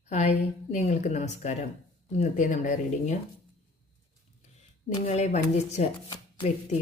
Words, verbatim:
Hi, നിങ്ങൾക്ക് നമസ്കാരം. ഇന്നത്തെ നമ്മുടെ റീഡിങ്, നിങ്ങളെ വഞ്ചിച്ച വ്യക്തി